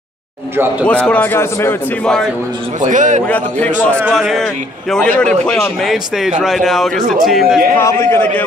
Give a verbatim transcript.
What's going on, guys? I'm here with T-Mark. What's good? We got the Pink Wall Squad here. Yo, we're getting ready to play on main stage right now against a team that's probably going to get